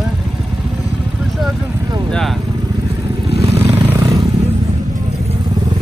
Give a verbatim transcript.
Еще один сделаю. Да.